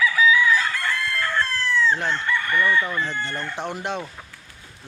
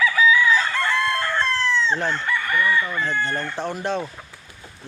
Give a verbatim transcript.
Ilan? Dalawang taon. Ah, dalawang taon daw.